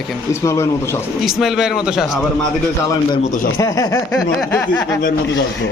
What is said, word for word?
ইসমাইল ভাইয়ের মতো স্বাস্থ্য ইসমাইল ভাইয়ের মতো স্বাস্থ্য আবার মাদির হচ্ছে আলামিন ভাইয়ের মতো স্বাস্থ্য ইসমাইল ভাইয়ের মতো স্বাস্থ্য